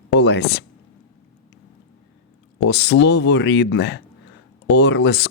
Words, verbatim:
Олесь. О слово рідне, орле